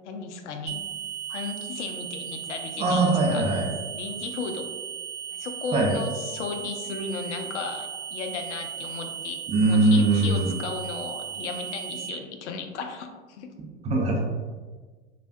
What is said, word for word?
何ですかね、換気扇みたいなやつあるじゃないああ、ですか。はいはいはい。レンジフード。あそこはい。の掃除するのなんか嫌だなって思って、うもう火火をーん。使うのをやめたんですよね、去年から。